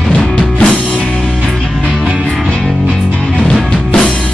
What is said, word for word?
(no speech)